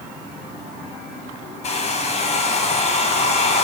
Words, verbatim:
(no speech)